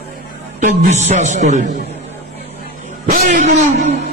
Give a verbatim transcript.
বিশ্বাস করেন।